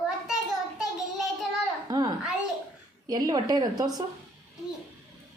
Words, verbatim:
ಹಾಂ ಎಲ್ಲಿ ಹೊಟ್ಟೆ ಇರೋದು ತೋರಿಸು.